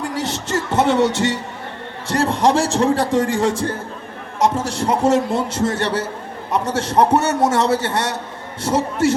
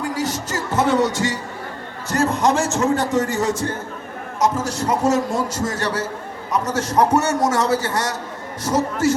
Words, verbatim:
নিশ্চিতভাবে বলছি যেভাবে ছবিটা তৈরি হয়েছে আপনাদের সকলের মন ছুঁয়ে যাবে, আপনাদের সকলের মনে হবে যে হ্যাঁ সত্যি